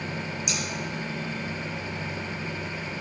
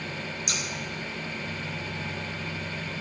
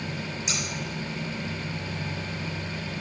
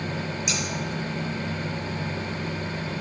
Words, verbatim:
(no speech)